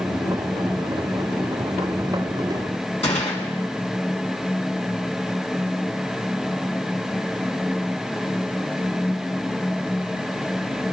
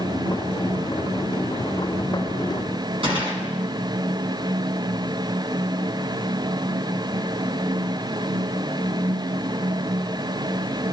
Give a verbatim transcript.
(no speech)